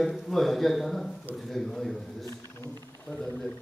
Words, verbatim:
뭐 얘기했다는 어떻게 이거는 이거 됐어.